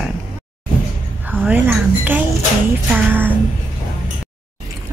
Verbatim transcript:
Hội làm cây thị phàm.